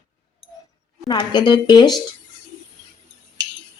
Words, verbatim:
নারকেলের পেস্ট,